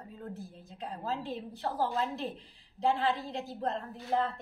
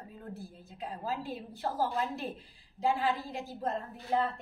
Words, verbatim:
melodi. Dia cakap one day, insyaAllah one day. Dan hari ini dah tiba, Alhamdulillah.